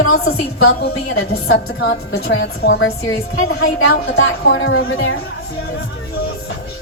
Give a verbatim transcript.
can also see Bumblebee and a Decepticon from the Transformers series kind of hiding out in the back corner over there.